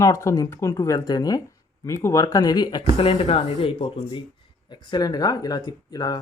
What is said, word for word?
నాట్స్తో నింపుకుంటూ వెళ్తేనే మీకు వర్క్ అనేది ఎక్సలెంట్గా అనేది అయిపోతుంది. ఎక్సలెంట్గా ఇలా ఇలా